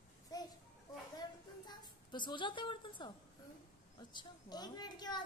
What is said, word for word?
फिर हो गया बर्तन साफ? बस हो जाता है बर्तन साफ? अच्छा, एक मिनट के बाद